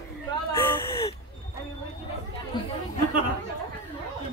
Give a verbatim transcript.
Bravo. I mean, what did you guys get?